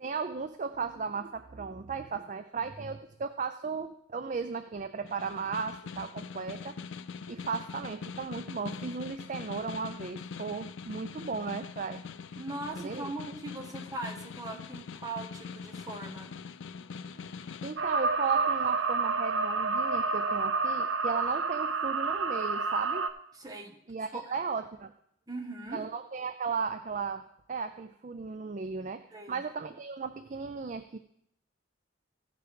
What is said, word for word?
Tem alguns que eu faço da massa pronta e faço na airfryer, tem outros que eu faço eu mesma aqui, né? Preparo a massa e tal, completa. E faço também, fica muito bom. Fiz um de cenoura uma vez, ficou muito bom na airfryer. Nossa, e como que você faz? Você coloca em qual tipo de forma? Então, eu coloco numa forma redondinha que eu tenho aqui, que ela não tem um furo no meio, sabe? Sei. E aí ela é ótima. Uhum. Ela não tem aquela, aquela, é, aquele furinho no meio, né? Sei. Mas eu também tenho uma pequenininha aqui